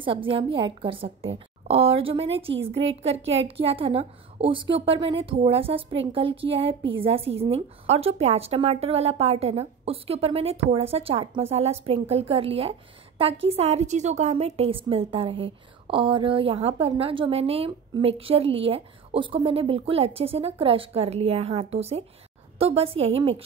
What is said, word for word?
सब्जियां भी ऐड कर सकते हैं। और जो मैंने चीज़ ग्रेट करके ऐड किया था ना, उसके ऊपर मैंने थोड़ा सा स्प्रिंकल किया है पिज़्ज़ा सीजनिंग। और जो प्याज टमाटर वाला पार्ट है ना, उसके ऊपर मैंने थोड़ा सा चाट मसाला स्प्रिंकल कर लिया है ताकि सारी चीज़ों का हमें टेस्ट मिलता रहे। और यहाँ पर ना जो मैंने मिक्सचर लिया है उसको मैंने बिल्कुल अच्छे से ना क्रश कर लिया है हाथों से। तो बस यही मिक्सचर